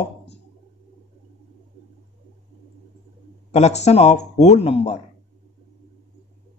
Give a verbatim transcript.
collection of whole number.